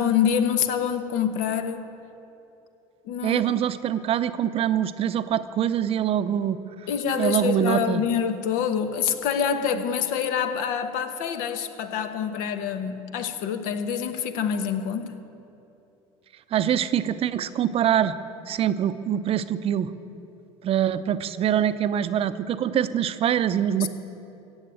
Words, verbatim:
um dia não sabe onde comprar. Não. É, vamos ao supermercado e compramos três ou quatro coisas e é logo, e já é logo uma nota. O dinheiro todo. Se calhar até começo a ir a, a, para feiras para estar a comprar um, as frutas. Dizem que fica mais em conta. Às vezes fica, tem que se comparar sempre o, o preço do quilo para, para perceber onde é que é mais barato. O que acontece nas feiras e nos